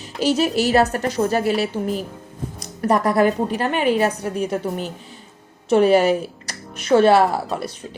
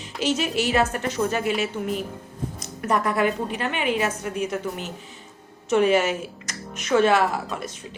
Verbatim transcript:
এই যে এই রাস্তাটা সোজা গেলে তুমি ধাক্কা খাবে পুটি নামে, আর এই রাস্তাটা দিয়ে তো তুমি চলে যাবে সোজা কলেজ স্ট্রিটে।